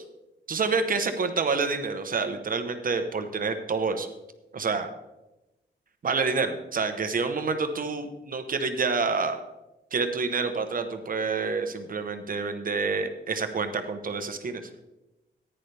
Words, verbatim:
¿Tú sabías que esa cuenta vale dinero? O sea, literalmente por tener todo eso. O sea, vale dinero. O sea, que si en un momento tú no quieres ya, quieres tu dinero para atrás, tú puedes simplemente vender esa cuenta con todas esas skins.